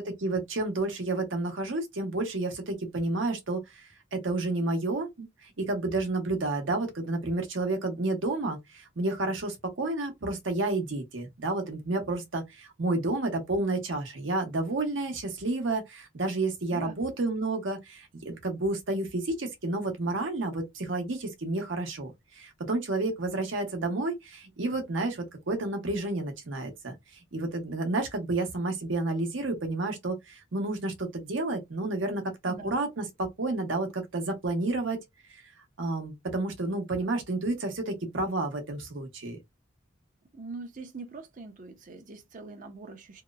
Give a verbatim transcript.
Все-таки вот чем дольше я в этом нахожусь, тем больше я все-таки понимаю, что это уже не мое, и как бы даже наблюдаю, да, вот когда, например, человека нет дома, мне хорошо, спокойно, просто я и дети, да, вот у меня просто мой дом — это полная чаша, я довольная, счастливая, даже если я Да. работаю много, я как бы устаю физически, но вот морально, вот психологически мне хорошо. Потом человек возвращается домой, и вот, знаешь, вот какое-то напряжение начинается. И вот, это, знаешь, как бы я сама себе анализирую и понимаю, что, ну, нужно что-то делать, ну, наверное, как-то Да. аккуратно, спокойно, да, вот как-то запланировать, ам, потому что, ну, понимаю, что интуиция все-таки права в этом случае. Ну, здесь не просто интуиция, здесь целый набор ощущ-